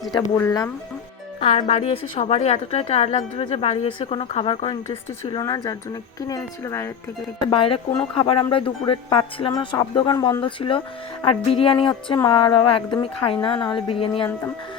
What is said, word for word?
যেটা বললাম। আর বাড়ি এসে সবারই এতটাই টায়ার্ড লাগছিলো যে বাড়ি এসে কোনো খাবার করার ইন্টারেস্টই ছিল না, যার জন্য কিনে এনেছিল বাইরের থেকে। বাইরে কোনো খাবার আমরা দুপুরে পাচ্ছিলাম না, সব দোকান বন্ধ ছিল। আর বিরিয়ানি হচ্ছে মা আর বাবা একদমই খায় না, নাহলে বিরিয়ানি আনতাম।